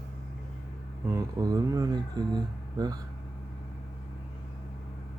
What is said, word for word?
Olur mu öyle kedi? Bak.